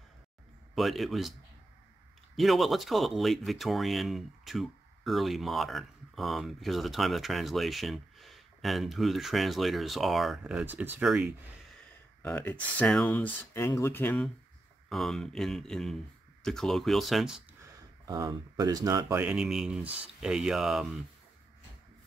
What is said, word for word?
but it was, you know what, let's call it late Victorian to early modern, um, because of the time of the translation and who the translators are. It's, it's very, uh, it sounds Anglican um, in, in the colloquial sense, um, but is not by any means a, um,